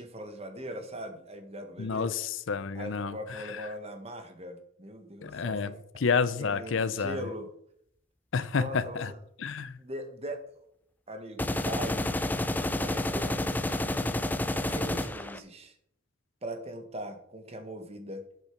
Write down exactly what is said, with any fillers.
Fora da geladeira, sabe? Aí me leva beber. Nossa, amiga, Aí não. coloca uma limonada amarga. Meu Deus do É, céu. que azar, que Com azar. gelo. Nossa, nossa. De- de- Amigo, ai, eu fiquei seis meses para tentar com que a Movida